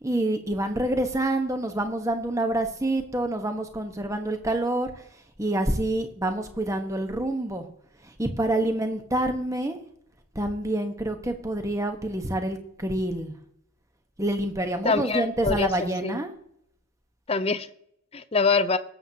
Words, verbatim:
y, y van regresando, nos vamos dando un abracito, nos vamos conservando el calor y así vamos cuidando el rumbo. Y para alimentarme también creo que podría utilizar el krill. ¿Le limpiaríamos los También dientes a la podría ser, sí. ballena? También la barba.